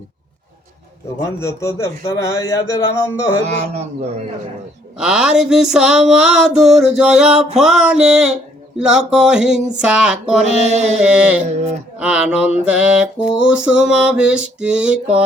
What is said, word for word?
তখন যত দেবতারা ইয়াদের আনন্দ হইবে আনন্দ হইবে আর বিষম দুর্জয় ফলে লোক হিংসা করে আনন্দে কুসুম বৃষ্টি